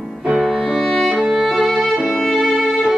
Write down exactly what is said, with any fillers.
(no speech)